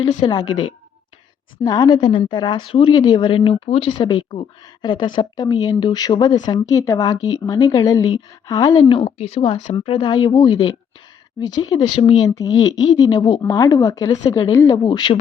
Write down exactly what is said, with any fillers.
ತಿಳಿಸಲಾಗಿದೆ. ಸ್ನಾನದ ನಂತರ ಸೂರ್ಯದೇವರನ್ನು ಪೂಜಿಸಬೇಕು. ರಥಸಪ್ತಮಿಯಂದು ಶುಭದ ಸಂಕೇತವಾಗಿ ಮನೆಗಳಲ್ಲಿ ಹಾಲನ್ನು ಉಕ್ಕಿಸುವ ಸಂಪ್ರದಾಯವೂ ಇದೆ. ವಿಜಯದಶಮಿಯಂತೆಯೇ ಈ ದಿನವೂ ಮಾಡುವ ಕೆಲಸಗಳೆಲ್ಲವೂ ಶುಭ